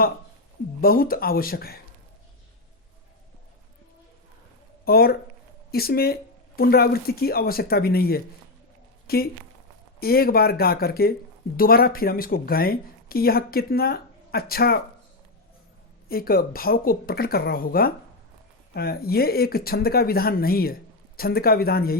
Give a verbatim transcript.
बहुत आवश्यक है और इसमें पुनरावृत्ति की आवश्यकता भी नहीं है कि एक बार गा करके दोबारा फिर हम इसको गाएं कि यह कितना अच्छा एक भाव को प्रकट कर रहा होगा। ये एक छंद का विधान नहीं है। छंद का विधान यही